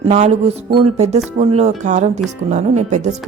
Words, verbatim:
నాలుగు స్పూన్లు పెద్ద స్పూన్లో కారం తీసుకున్నాను. నేను పెద్ద స్పూన్